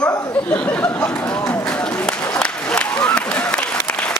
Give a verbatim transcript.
Brother.